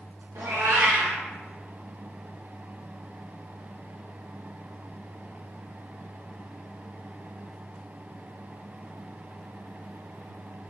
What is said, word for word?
(no speech)